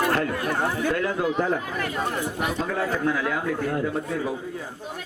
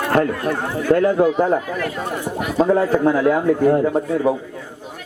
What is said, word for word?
hello Kailas भाऊ चला मंगलाचक म्हणाले आमले ते जमत भाऊ